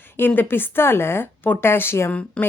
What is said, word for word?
இந்த பிஸ்தாவில் பொட்டாசியம்,